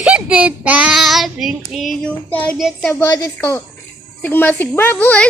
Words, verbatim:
Tita, thank you sa net sa boses ko. Sigma, sigma, buhay